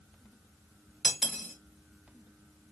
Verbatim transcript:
(no speech)